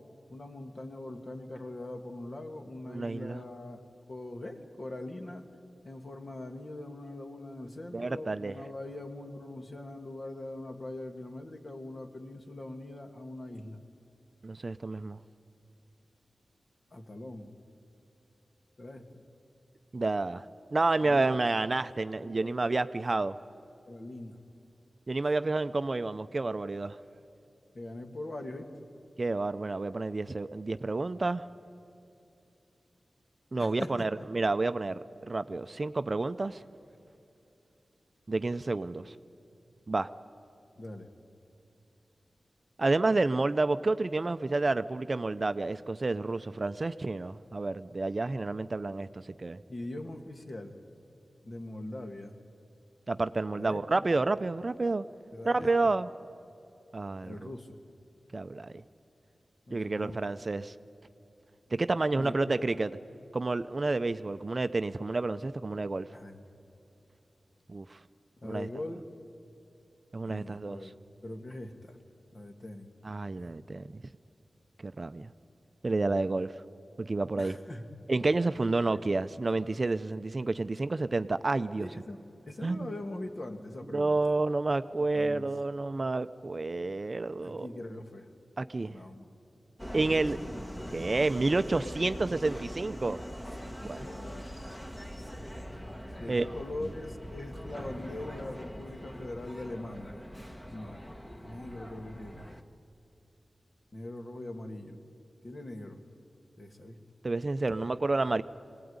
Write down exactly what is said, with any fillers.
una montaña volcánica rodeada por un lago, una, una isla, isla. Co coralina en forma de anillo de una laguna en el centro, Vértale. una bahía muy pronunciada en lugar de una playa kilométrica, una península unida a una isla. No sé esto mismo. Atalón. ¿Será esto? Da. No, me, me ganaste, yo ni me había fijado. Coralina. Yo ni me había fijado en cómo íbamos, qué barbaridad. Te gané por varios, ¿eh? Qué bárbaro. Bueno, voy a poner diez preguntas. No, voy a poner, mira, voy a poner rápido. cinco preguntas de quince segundos. Va. Dale. Además del moldavo, ¿qué otro idioma es oficial de la República de Moldavia? Escocés, ruso, francés, chino. A ver, de allá generalmente hablan esto, así que... Idioma oficial de Moldavia. Aparte del moldavo. Rápido, rápido, rápido, rápido. Ah, el ruso. ¿Qué habla ahí? Yo creo que era el francés. ¿De qué tamaño es una pelota de cricket? Como una de béisbol, como una de tenis, como una de baloncesto, como una de golf. Uf. Una de estas. Es una de estas dos. ¿Pero qué es esta? La de tenis. Ay, la de tenis. Qué rabia. Yo le di a la de golf, porque iba por ahí. ¿En qué año se fundó Nokia? noventa y siete, sesenta y cinco, ochenta y cinco, setenta. Ay, Dios. Esa, esa no la habíamos visto antes, esa pregunta. No, no me acuerdo, no me acuerdo. Aquí creo que fue. Aquí. No. En el... ¿Qué? mil ochocientos sesenta y cinco. Bueno. Eh, es, es la bandera de la República Federal de Alemania. No, negro, negro, rojo y amarillo. Tiene negro. Esa, ¿viste? Te voy a ser sincero, no me acuerdo de la amarillo.